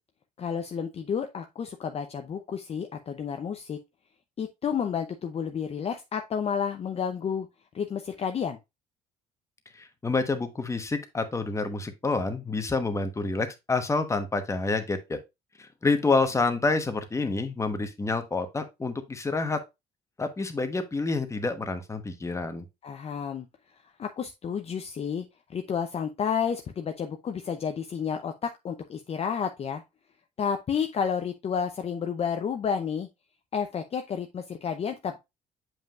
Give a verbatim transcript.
Kalau sebelum tidur aku suka baca buku sih atau dengar musik. Itu membantu tubuh lebih rileks atau malah mengganggu ritme sirkadian? Membaca buku fisik atau dengar musik pelan bisa membantu rileks asal tanpa cahaya gadget. Ritual santai seperti ini memberi sinyal ke otak untuk istirahat, tapi sebaiknya pilih yang tidak merangsang pikiran. Paham. Aku setuju sih, ritual santai seperti baca buku bisa jadi sinyal otak untuk istirahat ya. Tapi kalau ritual sering berubah-ubah nih, efeknya ke ritme sirkadian tetap